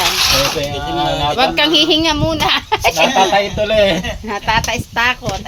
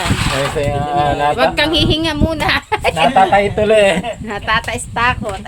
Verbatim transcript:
Huwag kang hihinga muna. Natatay tuloy. Natatay stakot.